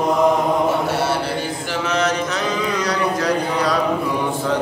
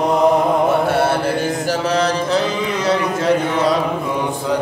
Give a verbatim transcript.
وآن للزمان أن ينجلي عبد